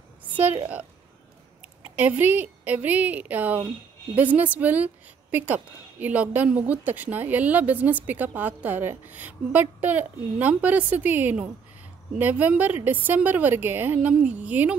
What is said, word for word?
Sir, uh, every every um, business will pick up. ಈ lockdown ಮುಗಿದ ತಕ್ಷಣ ಎಲ್ಲ ಬಿಸ್ನೆಸ್ ಪಿಕಪ್ ಆಗ್ತಾರೆ. ಬಟ್ ನಮ್ಮ ಪರಿಸ್ಥಿತಿ ಏನು? ನವೆಂಬರ್ ಡಿಸೆಂಬರ್ವರೆಗೆ ನಮ್ದು ಏನೂ